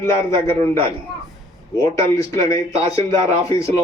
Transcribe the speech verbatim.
తహసీల్దార్ దగ్గర ఉండాలి. ఓటర్ లిస్టులు అనేవి తహసీల్దార్ ఆఫీసులో